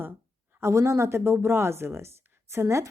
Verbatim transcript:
а вона на тебе образилась. Це не